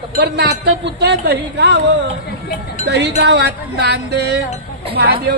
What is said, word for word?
पण नातं पुत्र दहीगाव दहीगावात नांदे महादेव